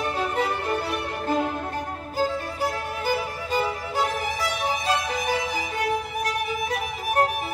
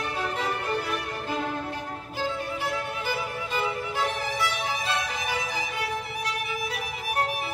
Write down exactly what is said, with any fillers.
(no speech)